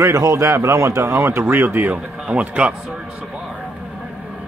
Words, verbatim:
Way to hold that, but I want the I want the real deal. I want the cup.